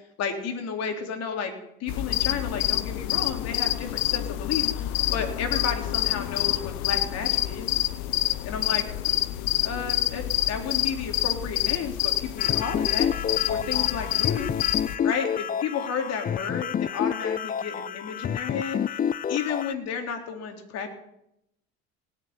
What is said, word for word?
Like, even the way, because I know, like, people in China, like, don't get me wrong, they have different sets of beliefs, but everybody somehow knows what black magic is. And I'm like, uh, that, that wouldn't be the appropriate names, but people call it that, or things like voodoo, right? If people heard that word, they automatically get an image in their head, even when they're not the ones practicing.